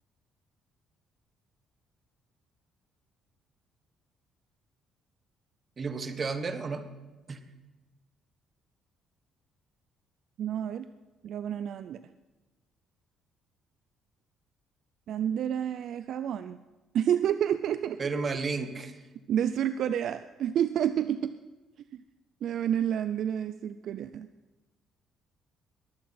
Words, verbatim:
¿Y le pusiste bandera o no? No, a ver, le voy a poner una bandera. Bandera de Japón. Permalink. De Sur Corea. Le voy a poner la bandera de Sur Corea.